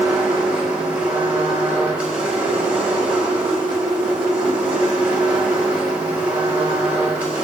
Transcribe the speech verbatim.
(no speech)